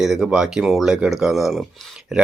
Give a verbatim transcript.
ഇതൊക്കെ ബാക്കി മുകളിലേക്ക് എടുക്കാവുന്നതാണ്.